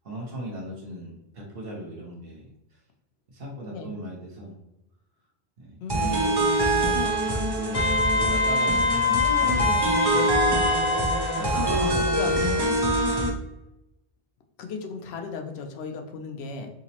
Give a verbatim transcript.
관광청이 나눠주는 배포 자료 이런 게 생각보다 네. 도움이 많이 돼서 네. 음. 그게 조금 다르다, 그죠? 저희가 보는 게